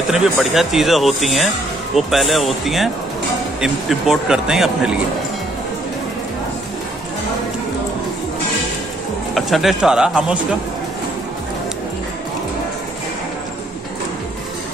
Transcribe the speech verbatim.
जितनी भी बढ़िया चीज़ें होती हैं वो पहले होती हैं इंपोर्ट करते हैं अपने लिए। अच्छा टेस्ट आ रहा हम उसका।